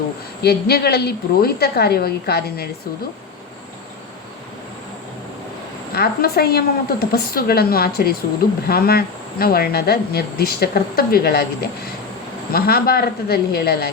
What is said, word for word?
ಯಜ್ಞಗಳಲ್ಲಿ ಪುರೋಹಿತ ಕಾರ್ಯವಾಗಿ ಕಾರ್ಯನಡೆಸುವುದು, ಆತ್ಮಸಂಯಮ ಮತ್ತು ತಪಸ್ಸುಗಳನ್ನು ಆಚರಿಸುವುದು ಬ್ರಾಹ್ಮಣ ವರ್ಣದ ನಿರ್ದಿಷ್ಟ ಕರ್ತವ್ಯಗಳಾಗಿದೆ. ಮಹಾಭಾರತದಲ್ಲಿ ಹೇಳಲಾಗಿದೆ,